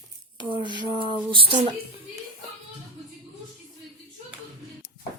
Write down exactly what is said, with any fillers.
Пожалуйста.